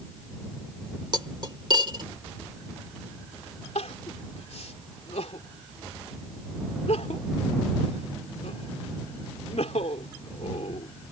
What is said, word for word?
No. No. No.